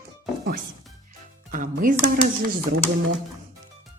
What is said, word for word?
Ось. А ми зараз же зробимо